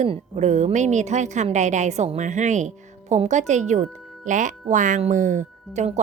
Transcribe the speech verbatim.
หรือไม่มีถ้อยคำใดๆส่งมาให้ผมก็จะหยุดและวางมือจนกว่า